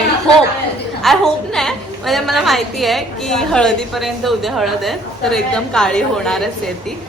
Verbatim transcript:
Hope I hope नाही म्हणजे मला माहिती आहे की हळदीपर्यंत उद्या हळद आहे तर एकदम काळी होणारच आहे ती.